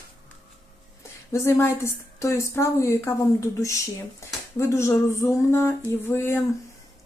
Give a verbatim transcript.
Ви займаєтесь тою справою, яка вам до душі. Ви дуже розумна і ви